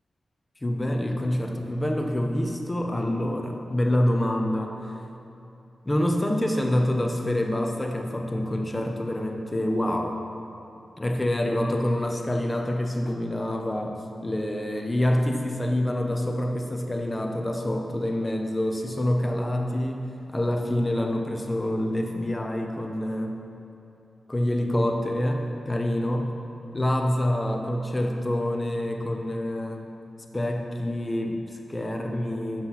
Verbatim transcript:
Più bello, il concerto più bello che ho visto? Allora, bella domanda. Nonostante io sia andato da Sfera Ebbasta che ha fatto un concerto veramente wow, perché è arrivato con una scalinata che si illuminava, le- gli artisti salivano da sopra questa scalinata, da sotto, da in mezzo, si sono calati, alla fine l'hanno preso l'F B I con, con gli elicotteri, eh? Carino. Lazza, concertone con eh, specchi, schermi,